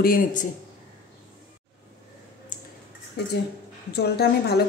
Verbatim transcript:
নিচ্ছে। এই যে জলটা আমি ভালো